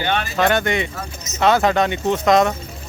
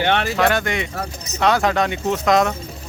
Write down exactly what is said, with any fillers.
ਸਾਰਿਆਂ ਤੇ ਆ ਸਾਡਾ ਨਿੱਕੂ ਉਸਤਾਦ